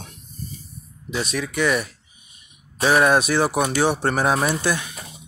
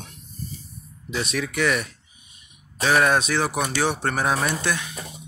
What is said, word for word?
decir que estoy agradecido con Dios primeramente